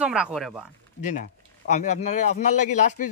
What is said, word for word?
আমরা করে বা জি না আমি আপনার আপনার লাগি লাস্ট